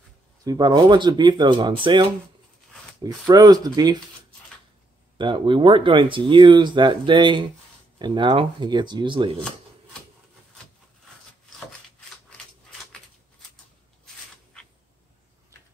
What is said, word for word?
So we bought a whole bunch of beef that was on sale. We froze the beef that we weren't going to use that day, and now it gets used later.